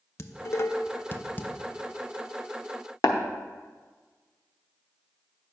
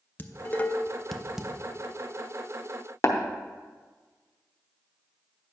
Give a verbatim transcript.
(no speech)